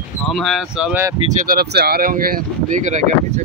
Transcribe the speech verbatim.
हम हैं सब है, पीछे तरफ से आ रहे होंगे, देख रहे क्या पीछे